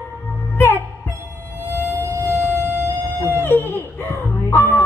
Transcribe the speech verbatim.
เด็ดปี